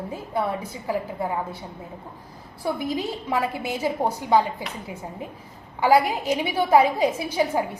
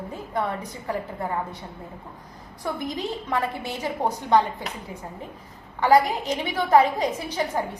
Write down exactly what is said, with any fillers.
ఉంది district collector గారి ఆదేశాల మేరకు. సో ఇవి మనకి మేజర్ పోస్టల్ బ్యాలెట్ ఫెసిలిటీస్ అండి. అలాగే ఎనిమిదో తారీఖు ఎసెన్షియల్ సర్వీసెస్